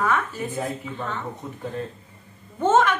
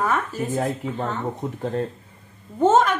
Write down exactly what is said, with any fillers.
हाँ, सीबीआई की बात वो खुद करे, वो